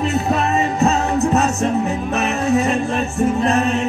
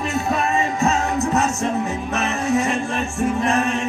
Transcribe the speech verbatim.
Five pounds possum in my headlights tonight.